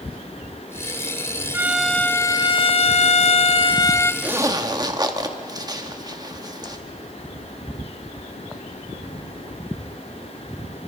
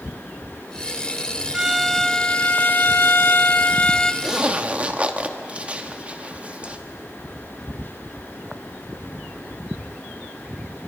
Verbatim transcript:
(no speech)